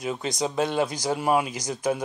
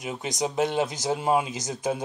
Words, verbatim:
Questa bella fisarmonica settanta